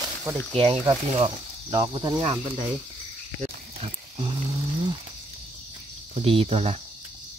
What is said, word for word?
ก็ได้แกงอีกครับพี่น้องดอกมันท่านงามเป็นไดครับพอดีตัวละ